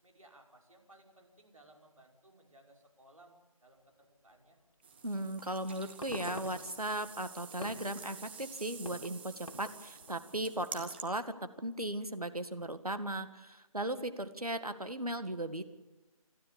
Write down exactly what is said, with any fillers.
media apa sih yang paling penting dalam membantu menjaga sekolah dalam keterbukaannya? Hmm, kalau menurutku ya WhatsApp atau Telegram efektif sih buat info cepat, tapi portal sekolah tetap penting sebagai sumber utama. Lalu fitur chat atau email juga bi-